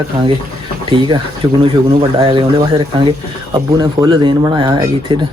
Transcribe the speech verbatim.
ਰੱਖਾਂਗੇ, ਠੀਕ ਆ। ਚੁਗਨੂ ਚੁਗਨੂ ਵੱਡਾ ਹੈਗਾ ਉਹਦੇ ਵਾਸਤੇ ਰੱਖਾਂਗੇ। ਅੱਬੂ ਨੇ ਫੁੱਲ ਦੇਨ ਬਣਾਇਆ ਹੈ ਜੀ ਇੱਥੇ